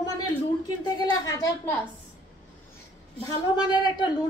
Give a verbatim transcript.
মানে লুন কিনতে গেলে হাজার প্লাস, ভালো মানের একটা লুন